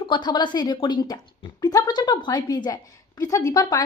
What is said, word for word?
কথা বলা সেই রেকর্ডিংটা। পৃথা প্রচণ্ড ভয় পেয়ে যায়। পৃথা দীপার পায়ে